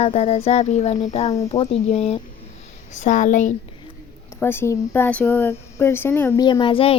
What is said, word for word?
આવતા હતા ચા પીવાની, તો હું પહોંચી ગયો અહીંયા ચા લઈને. પછી પાછું હવે કરશે ને બેમાં જાય